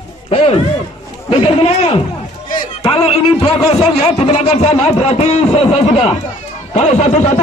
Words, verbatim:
Eh, pikir menang. Kalau ini dua kosong ya dimenangkan sama, berarti selesai sudah. Kalau satu satu